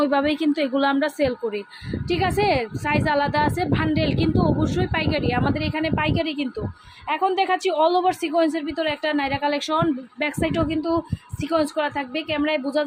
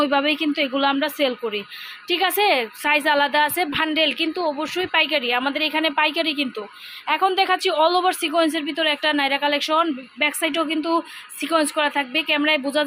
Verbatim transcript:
ওইভাবেই কিন্তু এগুলো আমরা সেল করি। ঠিক আছে, সাইজ আলাদা আছে, বান্ডেল কিন্তু অবশ্যই পাইকারি, আমাদের এখানে পাইকারি। কিন্তু এখন দেখাচ্ছি অল ওভার সিকোয়েন্সের ভিতরে একটা নাইরা কালেকশন, ব্যাক সাইডেও কিন্তু সিকোয়েন্স করা থাকবে, ক্যামেরায় বোঝা